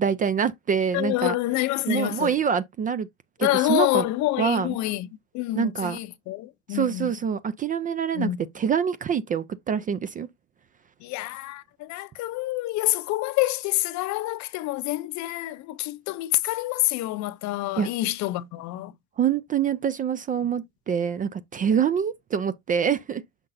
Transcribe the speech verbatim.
大体なって、なんか、うんうんうん、なりますなりもうもういます。いわってなるけど、うん、その子もう、もういい、は、もういい。うん、もうなんか、次行こう。うそうそうん。そう、諦められなくてうん。手紙書いて送ったらしいんですよ。いやー、なんか、うん、いや、そこまでしてすがらなくても全然、もうきっと見つかりますよ、また、いや、いい人が。本当に私もそう思って、なんか手紙って思って。